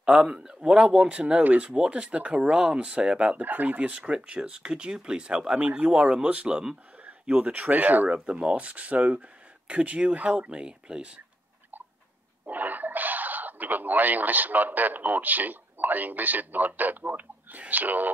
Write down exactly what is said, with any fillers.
Um, what I want to know is, what does the Quran say about the previous scriptures? Could you please help? I mean, you are a Muslim, you're the treasurer yeah. of the mosque, so could you help me, please? Because my English is not that good, see? My English is not that good. So